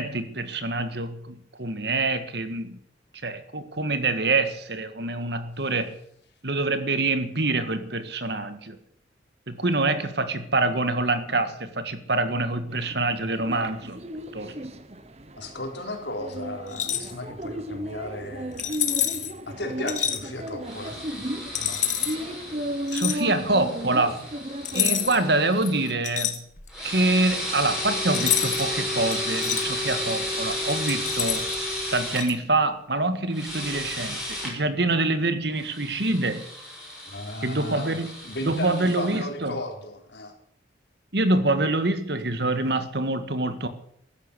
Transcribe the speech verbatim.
il personaggio come è, che, cioè, co- come deve essere, come un attore lo dovrebbe riempire quel personaggio. Per cui non è che faccio il paragone con Lancaster, faccio il paragone con il personaggio del romanzo. Piuttosto. Ascolta una cosa, sembra che puoi cambiare. A te piace Sofia Coppola? No. Sofia Coppola? E guarda, devo dire che allora, a parte ho visto poche cose di Sofia Coppola, ho visto tanti anni fa, ma l'ho anche rivisto di recente, Il Giardino delle Vergini Suicide, che dopo, aver, dopo averlo visto, io dopo averlo visto ci sono rimasto molto molto